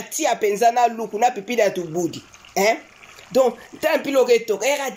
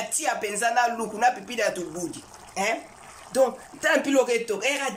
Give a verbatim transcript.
tia penza na luku na pipi da tubudi. Hein? Donc, tant pis le reto,